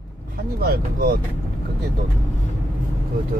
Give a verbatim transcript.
하니발 그거 근데도 그 저